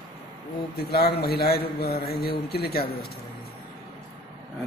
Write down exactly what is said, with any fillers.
वो विकलांग महिलाएं जो रहेंगे उनके लिए क्या व्यवस्था रहेगी?